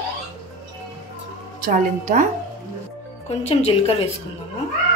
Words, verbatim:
చాలింత కొంచెం జీలకర్ర వేసుకుందాము.